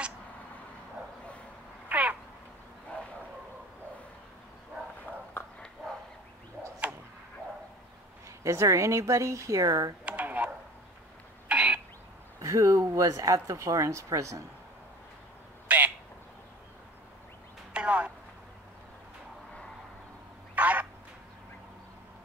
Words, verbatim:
Is there anybody here who was at the Florence prison?